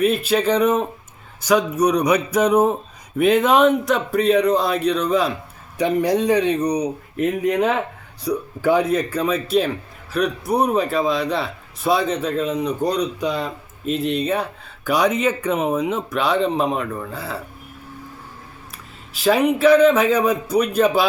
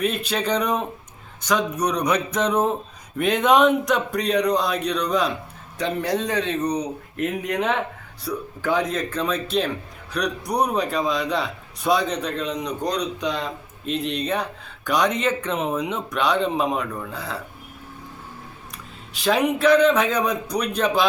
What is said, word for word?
ವೀಕ್ಷಕರು, ಸದ್ಗುರು ಭಕ್ತರು, ವೇದಾಂತ ಪ್ರಿಯರು ಆಗಿರುವ ತಮ್ಮೆಲ್ಲರಿಗೂ ಇಂದಿನ ಸು ಕಾರ್ಯಕ್ರಮಕ್ಕೆ ಹೃತ್ಪೂರ್ವಕವಾದ ಸ್ವಾಗತಗಳನ್ನು ಕೋರುತ್ತಾ ಇದೀಗ ಕಾರ್ಯಕ್ರಮವನ್ನು ಪ್ರಾರಂಭ ಮಾಡೋಣ. ಶಂಕರ ಭಗವತ್ ಪೂಜ್ಯ